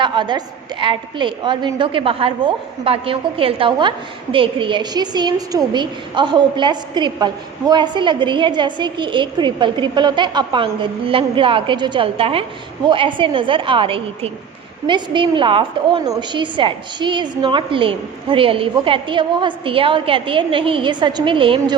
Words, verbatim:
Others at play, और window के बाहर वो बाकियों को खेलता हुआ देख रही है। She seems to be a hopeless cripple, वो ऐसे लग रही है जैसे कि एक क्रिपल, क्रिपल होता है अपांग, लंगड़ा के जो चलता है, वो ऐसे नज़र आ रही थी। Miss beam laughed, oh no she said she is not lame really, वो कहती है वो हंसती है और कहती है नहीं ये सच में लेम जो